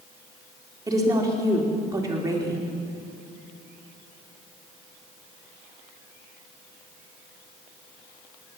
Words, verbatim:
It is not you, but your radio.